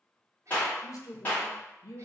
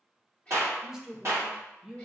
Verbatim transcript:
Please talk about you